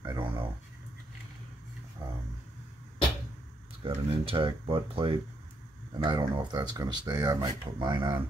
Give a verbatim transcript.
I don't know. Um, it's got an intact butt plate, and I don't know if that's going to stay. I might put mine on.